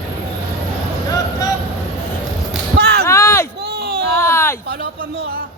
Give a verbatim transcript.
Bang! Nice! Nice! Palapan mo, ha?